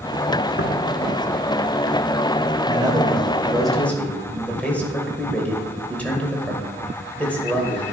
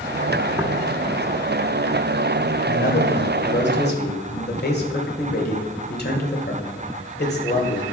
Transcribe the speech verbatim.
Another one, relatively speaking, the face perfectly radiant, returned to the front. "It's lovely!"